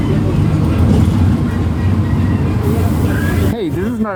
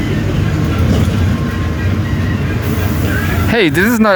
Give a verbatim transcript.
Hey, this is not